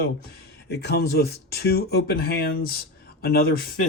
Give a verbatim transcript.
It comes with two open hands, another fifth